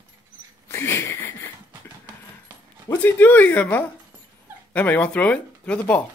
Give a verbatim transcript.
What's he doing, Emma? Emma, you want to throw it? Throw the ball.